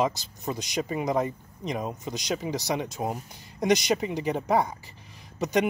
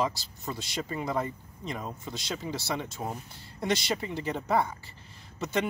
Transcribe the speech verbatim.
bucks for the shipping that I, you know, for the shipping to send it to them and the shipping to get it back. But then